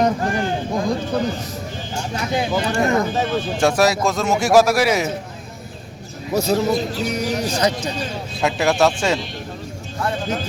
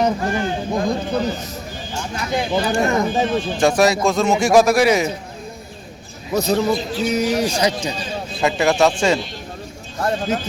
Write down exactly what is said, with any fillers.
চাচা এই কচুরমুখী কত করে? কচুরমুখী ষাট টাকা। ষাট টাকা চাচ্ছেন?